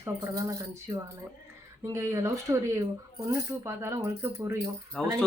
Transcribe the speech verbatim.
So அப்புறம் தான் நான் கன்சீவ் ஆனேன். நீங்கள் லவ் ஸ்டோரி ஒன்று டூ பார்த்தாலும் உங்களுக்கு புரியும்.